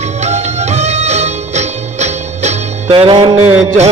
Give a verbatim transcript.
तराने जा